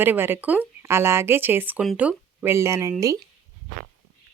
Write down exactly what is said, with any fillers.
చివరి వరకు అలాగే చేసుకుంటూ వెళ్ళానండి.